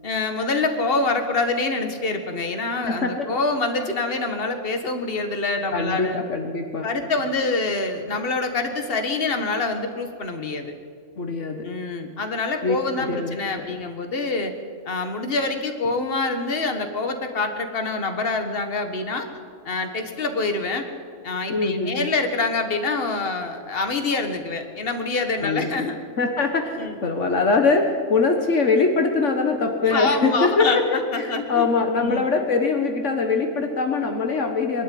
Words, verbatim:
அ முதல்ல கோவம் வரக்கூடாதுன்னே நெனச்சுட்டே இருப்பேங்க. ஏன்னா, அந்த கோவம் வந்துச்சுனாவே நம்மனால பேசவும் முடியறதில்ல. நம்மளால கண்டிப்பா, கண்டிப்பா. கருத்த வந்து நம்மளோட கருத்து சரின்னு நம்மளால வந்து ப்ரூஃப் பண்ண முடியாது. முடியாது. ம். அதனால புரியுது, கோவம் தான் புரியுது. பிரச்சனை அப்படிங்கும்போது, அ முடிஞ்ச வரைக்கும் கோவமா இருந்து, அந்த கோவத்த காட்டுறக்கான நபரா இருந்தாங்க அப்படின்னா, அ டெக்ஸ்ட்ல போயிருவேன். அ இப்படி ம்ஹ்ஹ்ம். நேர்ல இருக்கிறாங்க அப்படின்னா, அமைதியா இருந்துக்குவேன். ஏன்னா முடியாது என்னால. கண்டிப்பா. ம். பரவால்ல. அதாவது உணர்ச்சிய வெளிப்படுத்தினா தானே தப்பு. ஆமா. ஆமா. நம்மள ம். விட பெரியவங்க கிட்ட அத வெளிப்படுத்தாம நம்மளே அமைதியா